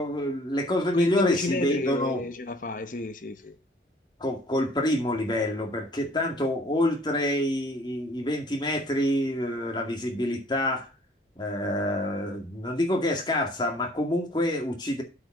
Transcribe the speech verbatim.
le cose migliori si vedono ce la fai, sì, sì, sì. co- col primo livello, perché tanto oltre i, i- i venti metri eh, la visibilità, eh, non dico che è scarsa, ma comunque uccide